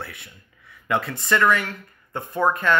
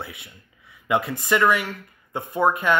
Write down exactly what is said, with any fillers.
Now, considering the forecast